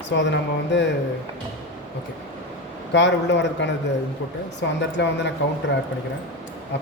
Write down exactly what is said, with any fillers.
So அதை நம்ம வந்து ஓகே கார் உள்ளே வரதுக்கான இது இன்புட்டு. ஸோ அந்த இடத்துல வந்து நான் கவுண்டர் ஆட் பண்ணிக்கிறேன்.